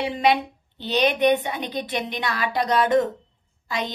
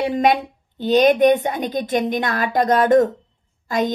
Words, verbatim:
Mitchell men ఏ దేశానికి చెందిన ఆటగాడు?